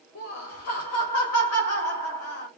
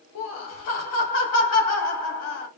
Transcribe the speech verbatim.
(no speech)